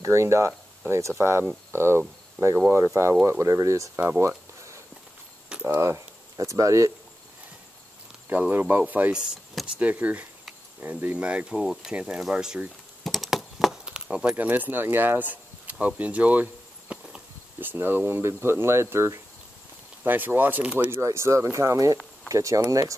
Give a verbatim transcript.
green dot. I think it's a five uh, megawatt or five watt, whatever it is, five watt. Uh, that's about it. Got a little boat face sticker and the Magpul tenth anniversary. I don't think I missed nothing, guys. Hope you enjoy. Just another one been putting lead through. Thanks for watching. Please rate, sub, and comment. Catch you on the next one.